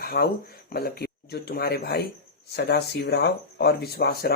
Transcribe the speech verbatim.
how मतलब कि जो तुम्हारे भाई सदाशिवराव और विश्वासराव